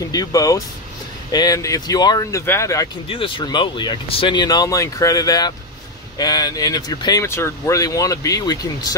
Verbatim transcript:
can do both. And if you are in Nevada, I can do this remotely. I can send you an online credit app, and, and if your payments are where they want to be, we can